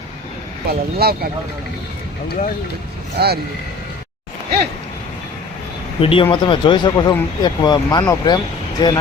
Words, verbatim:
વિડીયોમાં તમે જોઈ શકો છો એક માનવ પ્રેમ જે